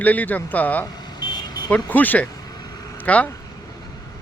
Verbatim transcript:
जनता पण खुश आहे का?